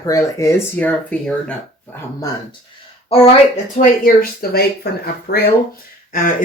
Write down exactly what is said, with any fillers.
April is your vierde maand. Alright, de twee eerste week van april uh,